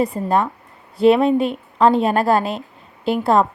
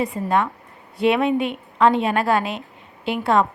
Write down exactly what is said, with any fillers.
చేసిందా, ఏమైంది అని అనగానే ఇంకా